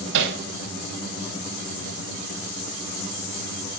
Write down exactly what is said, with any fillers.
(no speech)